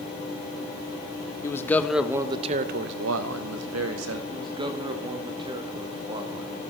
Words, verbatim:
He was governor of one of the territories. Wow, I was very sad. He was governor of one of the territories. Wow.